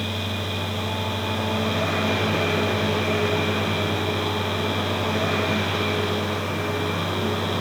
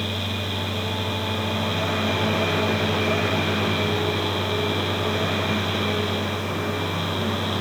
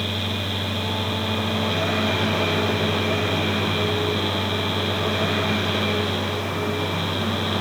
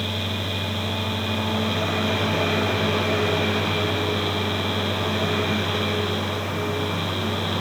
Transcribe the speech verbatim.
(no speech)